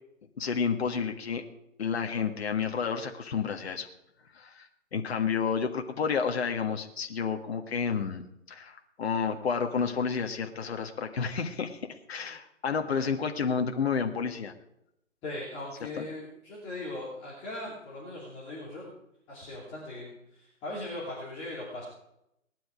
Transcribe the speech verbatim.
sería imposible que la gente a mi alrededor se acostumbrase a eso. En cambio, yo creo que podría, o sea, digamos, si yo como que mm, uh, cuadro con los policías ciertas horas para que me... Ah, no, pero es en cualquier momento que me vean policía, Sí, ¿cierto? aunque yo te digo, acá, por lo menos en donde vivo yo, hace bastante que... A veces veo patrulleros,